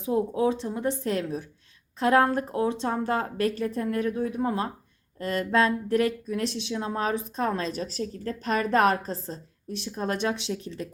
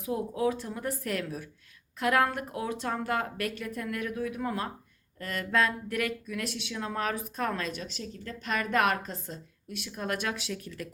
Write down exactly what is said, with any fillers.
soğuk ortamı da sevmiyor. Karanlık ortamda bekletenleri duydum ama e, ben direkt güneş ışığına maruz kalmayacak şekilde perde arkası ışık alacak şekilde